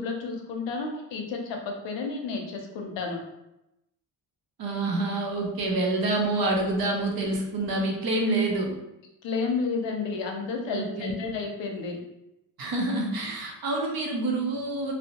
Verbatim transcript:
లో చూసుకుంటాను. టీచర్ చెప్పకపోయినా నేను నేర్చేసుకుంటాను. ఆహా! ఓకే. వెళ్దాము, అడుగుదాము, తెలుసుకుందాం ఇట్లేం లేదు. ఇట్లేం లేదండి. అంతా సెల్ఫ్ ఓకే. సెంటర్డ్ అయిపోయింది. అవును. మీరు గురువు